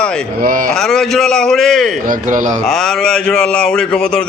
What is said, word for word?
আরো এক জোড়া লাহুড়ি, আরো এক জোড়া লাহুড়ি কবুতর।